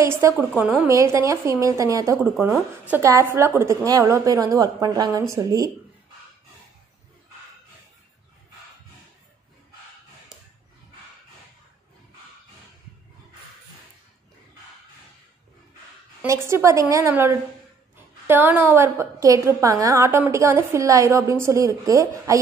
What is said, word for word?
Size தான் கொடுக்கணும், மேல் தனியாக ஃபீமேல் தனியாக தான் கொடுக்கணும். ஸோ கேர்ஃபுல்லாக கொடுத்துக்குங்க எவ்வளோ பேர் வந்து ஒர்க் பண்ணுறாங்கன்னு சொல்லி. நெக்ஸ்ட்டு பார்த்திங்கன்னா நம்மளோட டேர்ன் ஓவர் கேட்டிருப்பாங்க, ஆட்டோமேட்டிக்காக வந்து ஃபில் ஆயிரும் அப்படின்னு சொல்லி இருக்குது.